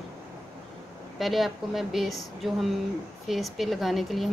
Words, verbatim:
पहले आपको मैं बेस जो हम फेस पे लगाने के लिए